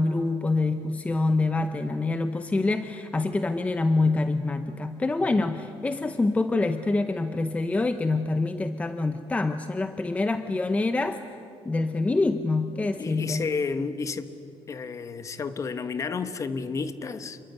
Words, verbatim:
grupos de discusión, debate en la medida de lo posible, así que también eran muy carismáticas. Pero bueno, esa es un poco la historia que nos precedió y que nos permite estar donde estamos. Son las primeras pioneras del feminismo. ¿Qué decir? ¿Y se, y se, eh, se autodenominaron feministas?